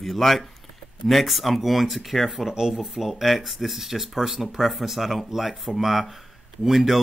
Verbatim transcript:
you like. Next, I'm going to care for the Overflow X. This is just personal preference. I don't like for my Windows